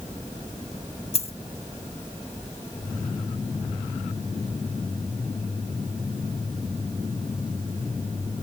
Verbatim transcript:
(no speech)